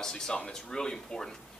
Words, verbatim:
Obviously something that's really important